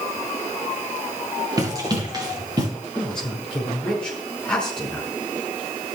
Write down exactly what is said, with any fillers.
It's like getting rich fast enough.